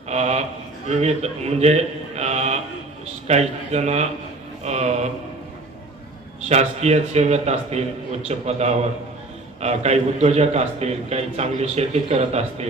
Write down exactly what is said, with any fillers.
विविध म्हणजे काही जण शासकीय सेवेत असतील उच्च पदावर, काही उद्योजक असतील, काही चांगली शेती करत असतील.